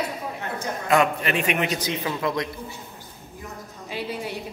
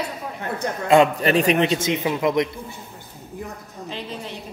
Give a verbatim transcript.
Uh, anything we could see from public? Anything that you can